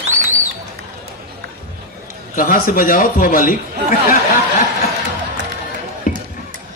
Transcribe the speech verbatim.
कहां से बजाओ तो मालिक?